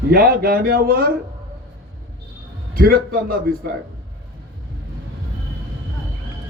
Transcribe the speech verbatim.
या गाण्यावर थिरकताना दिसत आहेत.